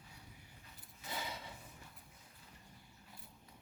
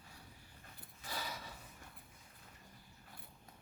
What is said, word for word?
(no speech)